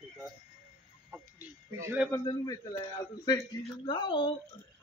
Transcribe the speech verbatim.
ਪਿਛਲੇ ਬੰਦੇ ਨੂੰ ਵਿੱਚ ਲਾਇਆ ਤੁਸੀਂ ਕੀ ਸਮਝਾਓ।